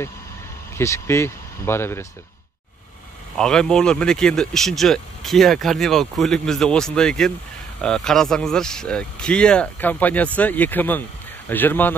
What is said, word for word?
kechikpay bora berasizlar. Ag'ay mo'g'illar, mana endi uchinchi Kia Carnival ko'yligimizda o'sinda ekan. Qarasangizlar, Kia kompaniyasi ikki ming yigirma